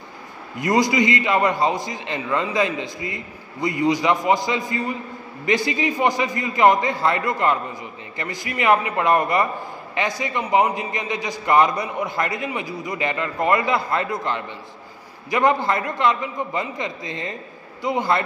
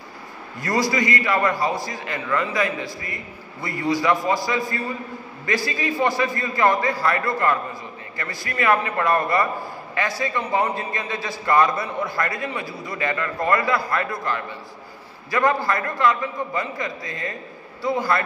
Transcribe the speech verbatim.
Used to heat our houses and run the industry, we use the fossil fuel. Basically fossil fuel क्या होते हैं? Hydrocarbons होते हैं. Chemistry में आपने पढ़ा होगा ऐसे कंपाउंड जिनके अंदर जस्ट कार्बन और हाइड्रोजन मौजूद हो, date are called the hydrocarbons. जब आप हाइड्रोकार्बन को बंद करते हैं तो